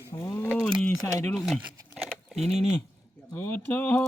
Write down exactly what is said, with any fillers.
โอ้นี่ใส่ดูลูกนี่นี่นี่นี่โอ้โห